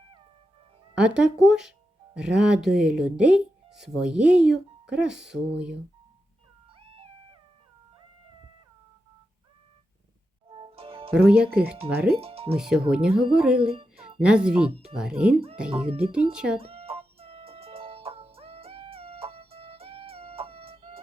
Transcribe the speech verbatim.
а також радує людей своєю красою. Про яких тварин ми сьогодні говорили? Назвіть тварин та їх дитинчат.